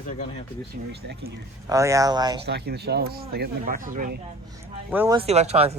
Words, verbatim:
They're gonna have to do some restacking here. Oh yeah, like stocking the shelves. They're getting the boxes ready. When was the electronics